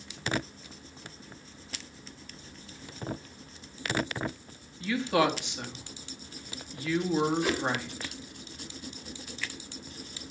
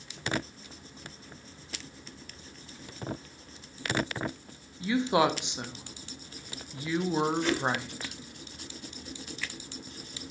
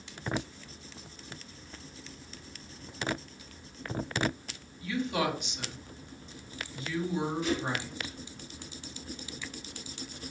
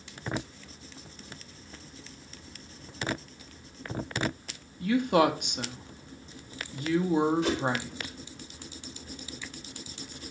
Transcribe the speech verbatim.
You thought so. You were right.